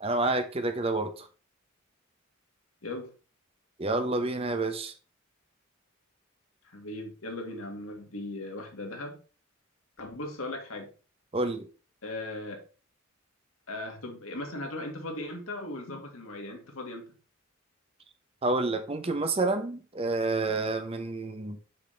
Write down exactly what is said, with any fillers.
انا معاك كده كده برضه. يلا. يلا بينا يا باشا. حبيبي يلا بينا يا عم، نودي واحدة دهب. طب بص أقول لك حاجة. قول لي. آه آه هتبقى مثلا هتروح أنت فاضي إمتى ونظبط المواعيد، يعني أنت فاضي إمتى؟ هقول لك ممكن مثلا آه من